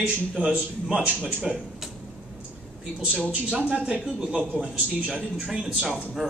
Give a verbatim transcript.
patient does much, much better. People say, well, geez, I'm not that good with local anesthesia. I didn't train in South America.